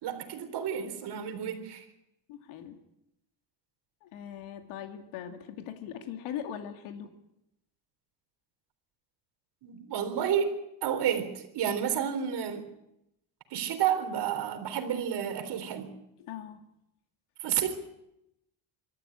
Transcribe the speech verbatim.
لا اكيد الطبيعي، بس انا اعمل ايه؟ حلو. آه طيب، بتحبي تاكلي الأكل الحادق ولا الحلو؟ والله اوقات يعني مثلا في الشتاء ب- بحب الاكل الحلو. اه. في الصيف